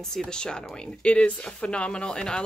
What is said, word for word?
see the shadowing. It is phenomenal, and I